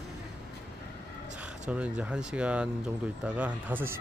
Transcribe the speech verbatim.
자, 저는 이제 한 시간 정도 있다가 한 다섯 시